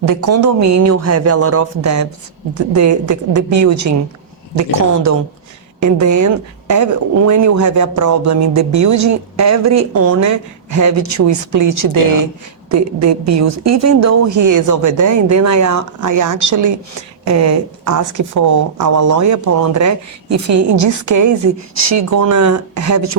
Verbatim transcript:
the condominium have a lot of debts, the, the, the building, the yeah. condo. And then every, when you have a problem in the building, every owner have to split the, yeah. the, the bills, even though he is over there. And then I, I actually uh, ask for our lawyer, Paul André, if he, in this case, she gonna have to